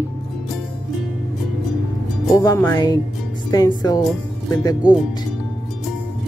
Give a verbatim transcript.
over my stencil with the gold.